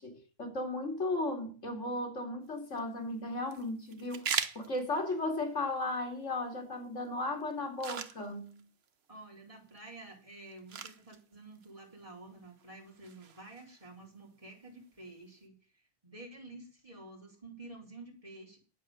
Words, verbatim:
Eu tô muito eu vou tô muito ansiosa, amiga, realmente, viu? Porque só de você falar aí, ó, já tá me dando água na boca. Olha, na praia, é, você está fazendo um tour lá pela orla na praia, você não vai achar umas moquecas de peixe deliciosas, com pirãozinho de peixe.